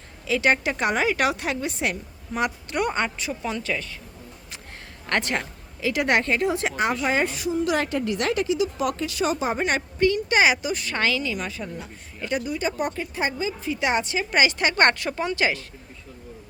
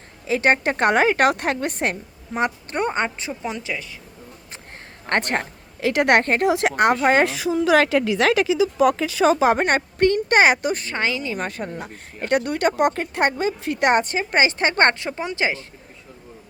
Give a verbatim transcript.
এটা একটা কালার, এটাও থাকবে সেম মাত্র আটশো পঞ্চাশ। আচ্ছা এটা দেখেন, এটা হচ্ছে আভায়ার সুন্দর একটা ডিজাইন, এটা কিন্তু পকেট সহ পাবেন আর প্রিন্টটা এত শাইনি মাশাআল্লাহ। এটা দুইটা পকেট থাকবে, ফিতা আছে, প্রাইস থাকবে আটশো পঞ্চাশ।